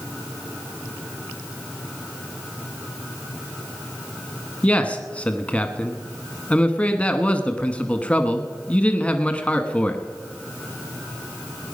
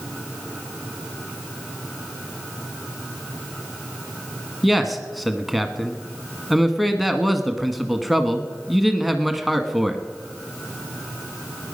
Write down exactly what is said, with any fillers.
"Yes," said the captain. "I'm afraid that was the principal trouble. You didn't have much heart for it."